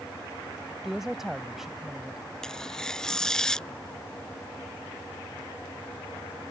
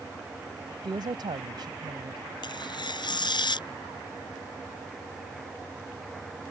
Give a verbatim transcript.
Yes, I target you.